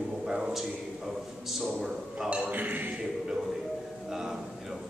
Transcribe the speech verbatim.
mobility of solar power capability. Um, you know,